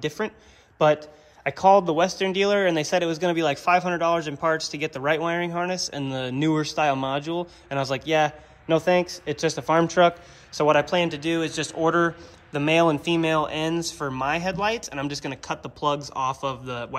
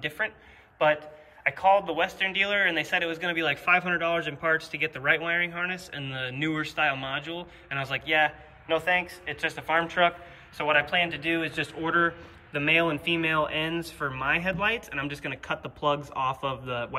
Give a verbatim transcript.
different, but I called the Western dealer and they said it was going to be like five hundred dollars in parts to get the right wiring harness and the newer style module. And I was like, yeah, no thanks. It's just a farm truck. So what I plan to do is just order the male and female ends for my headlights, and I'm just going to cut the plugs off of the